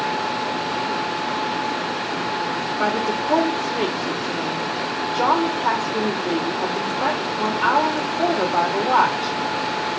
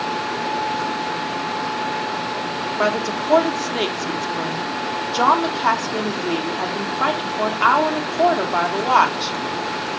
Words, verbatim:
By the deported snake, said Timon, John the Caspian blade had been fighting for an hour and a quarter by the watch.